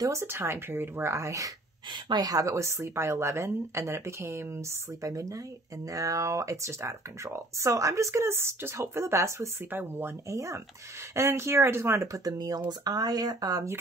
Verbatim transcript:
there was a time period where I, my habit was sleep by eleven, and then it became sleep by midnight, and now it's just out of control. So I'm just gonna just hope for the best with sleep by one A M And here I just wanted to put the meals. I, um, you